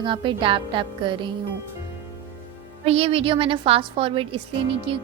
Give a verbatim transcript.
जगह पे dab tap कर रही हूँ। और ये वीडियो मैंने फास्ट फॉरवर्ड इसलिए नहीं की